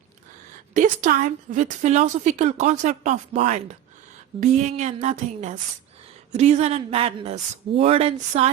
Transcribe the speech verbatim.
This time with philosophical concept of mind, being and nothingness, reason and madness, word and silence.